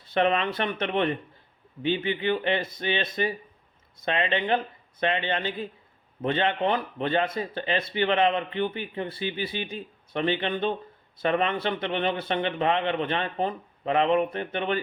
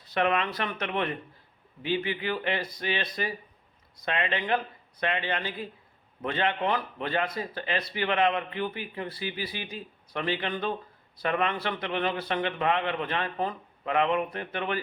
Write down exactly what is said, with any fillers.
सर्वांगसम त्रिभुज B P Q S C S से side angle, side यानी कि भुजा कौन, भुजा से, तो एस पी बराबर क्यू पी, क्योंकि सी पी सी टी। समीकरण दो, सर्वांगसम त्रिभुजों के संगत भाग और भुजाएं कौन बराबर होते हैं। त्रिभुज